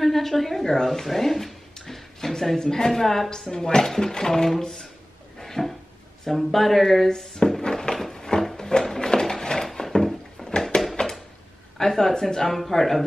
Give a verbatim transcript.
Our natural hair girls, right? I'm sending some head wraps, some white combs, some butters. I thought since I'm part of